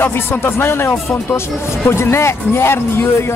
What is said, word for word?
Viszont az nagyon-nagyon fontos, hogy ne nyerni jöjjön